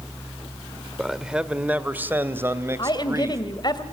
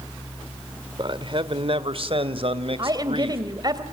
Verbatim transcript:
But heaven never sends unmixed I am breed. Giving you every...